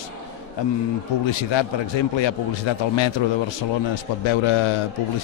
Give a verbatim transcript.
amb publicitat, per exemple, hi ha publicitat al metro de Barcelona, es pot veure publicitat